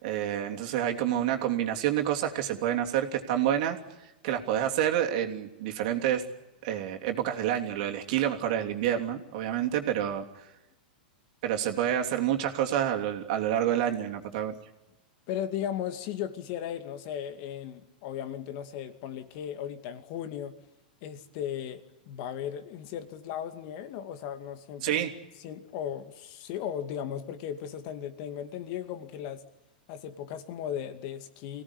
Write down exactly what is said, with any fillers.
Eh, entonces hay como una combinación de cosas que se pueden hacer que están buenas, que las podés hacer en diferentes eh, épocas del año. Lo del esquí lo mejor es el invierno, obviamente, pero, pero se puede hacer muchas cosas a lo, a lo largo del año en la Patagonia. Pero digamos, si yo quisiera ir, no sé, en, obviamente, no sé, ponle que ahorita en junio, este, va a haber en ciertos lados nieve, ¿no? O sea, no siempre, Sí, sin- o sí, o digamos, porque pues hasta donde tengo entendido como que las, las épocas como de, de esquí